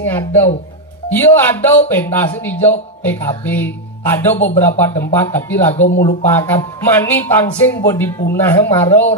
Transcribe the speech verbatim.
Ngado. Iya ada pentas di Jog P K B. Ada beberapa tempat tapi lagu melupakan mani pangsing bodi punah maror.